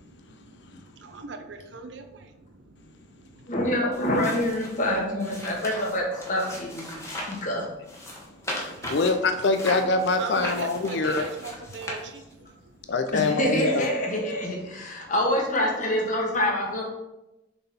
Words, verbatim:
Oh, I'm about to ready to come that way. Yeah, I'm right here in five minutes. I think I'm about to stop to speak up. Well, I think I got my time on here. I came on here. I always try to say this all the time. I go